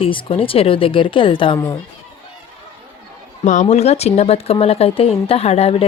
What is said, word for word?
తీసుకొని చెరువు దగ్గరికి వెళ్తాము. మామూలుగా చిన్న బతుకమ్మలకైతే ఇంత హడావిడి